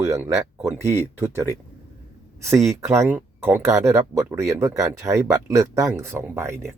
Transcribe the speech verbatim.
เมืองและคนที่ทุจริตสี่ครั้งของการได้รับบทเรียนเรื่องการใช้บัตรเลือกตั้งสองใบเนี่ย